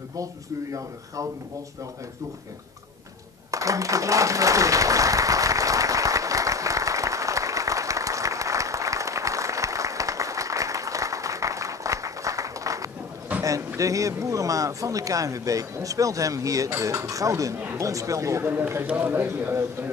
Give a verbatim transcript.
het bondsbestuur jou de gouden bondsspeld heeft toegekend. Kom je tot later naartoe. En de heer Boerema van de K N V B speelt hem hier de gouden bondspeld op.